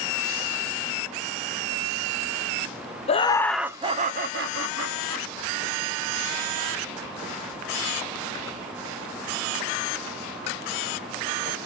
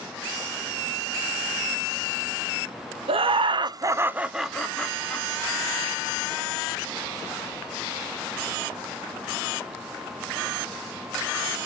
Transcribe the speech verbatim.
(no speech)